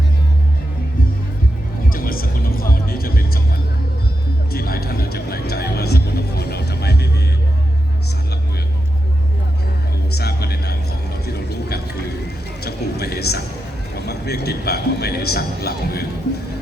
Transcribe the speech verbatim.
จังหวัดสกลนครนี้จะเป็นจังหวัดที่หลายท่านอาจจะแปลกใจว่าสกลนครเราทำไมไม่มีศาลหลักเมืองเราทราบว่าในนามของเราที่เรารู้กันคือเจ้าปู่มเหสักเรามักเรียกติดปากว่ามเหสักหลักเมือง